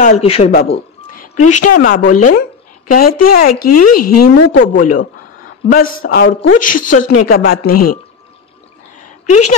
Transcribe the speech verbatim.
কিশোর বাবু। कृष्णा माँ बोले, कहते हैं कि हीमू को बोलो, बस और कुछ सोचने का बात नहीं। कृष्णा